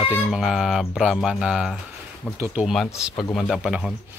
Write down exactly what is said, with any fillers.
ating mga Brahma na magto two months pag gumanda ang panahon.